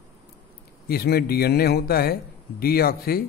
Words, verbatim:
इसमें D N A होता है, डीऑक्सी